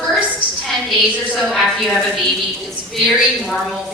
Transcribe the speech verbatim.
first ten days or so after you have a baby, it's very normal